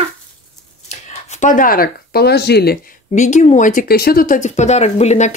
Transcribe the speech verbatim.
В подарок положили бегемотика. Еще тут, кстати, в подарок были наклейки.